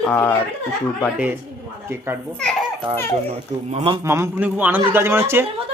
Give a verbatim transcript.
আর একটু birthday cake কাটবো, তার জন্য একটু মামা মামা তুমি খুব আনন্দিত আছে মনে হচ্ছে।